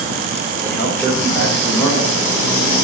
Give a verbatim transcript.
It helped her return to normalcy.